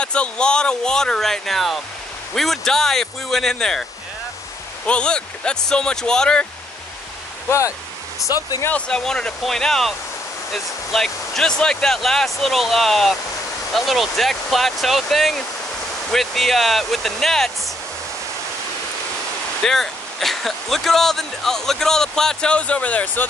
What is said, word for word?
That's a lot of water right now. We would die if we went in there. Yeah. Well, look, that's so much water. But something else I wanted to point out is, like, just like that last little, uh, that little deck plateau thing with the uh, with the nets. There, look at all the uh, look at all the plateaus over there. So